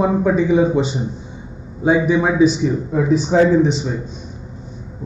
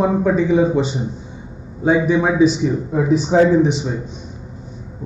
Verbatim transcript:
one particular question, like they might describe, uh, describe in this way.